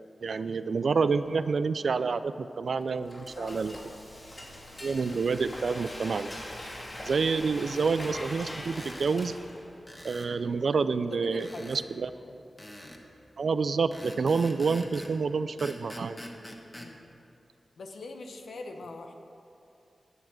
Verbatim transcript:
يعني لمجرد إن إحنا نمشي على عادات مجتمعنا ونمشي على القيم والمبادئ بتاعة مجتمعنا، زي الزواج مثلًا، في ناس كتير بتتجوز آآ لمجرد إن الناس كلها آه بالضبط، لكن هو من جواه ممكن يكون الموضوع مش فارق معاه. بس ليه مش فارق؟ ما هو إحنا